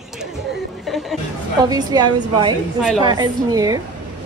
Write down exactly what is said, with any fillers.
Obviously I was right. This part is new.